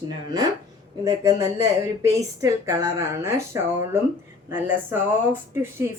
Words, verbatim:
ആണ്. ഇതൊക്കെ നല്ല ഒരു പേസ്റ്റൽ കളറാണ്. ഷോളും നല്ല സോഫ്റ്റ് ഷിഫോൺ